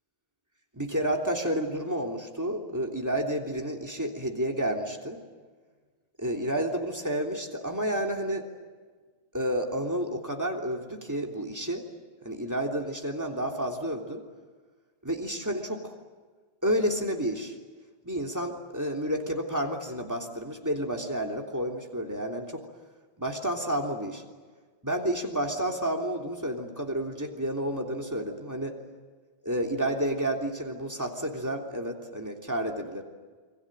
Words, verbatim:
Bir kere hatta şöyle bir durum olmuştu. Ee, İlayda'ya birinin işi hediye gelmişti. Ee, İlayda da bunu sevmişti ama yani hani e, Anıl o kadar övdü ki bu işi. Hani İlayda'nın işlerinden daha fazla övdü. Ve iş hani çok öylesine bir iş. Bir insan e, mürekkebe parmak izine bastırmış, belli başlı yerlere koymuş böyle yani. Yani çok baştan savma bir iş. Ben de işin baştan savma olduğunu söyledim. Bu kadar övülecek bir yanı olmadığını söyledim. Hani e, İlayda'ya geldiği için hani bunu satsa güzel, evet hani kâr edebilir.